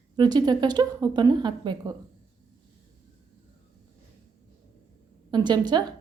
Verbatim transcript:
ರುಚಿ ತಕ್ಕಷ್ಟು ಉಪ್ಪನ್ನು ಹಾಕಬೇಕು. ಒಂದು ಚಮಚ